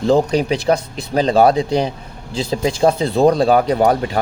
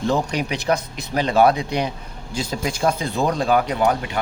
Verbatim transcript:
लोग कहीं पेचकस इसमें लगा देते हैं, जिससे पेचकस से ज़ोर लगा के वाल बिठा